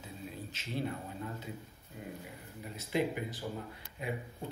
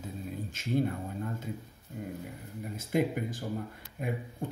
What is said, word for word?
in Cina o in altri, nelle steppe, insomma, eh,